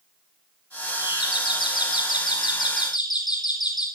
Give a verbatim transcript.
(no speech)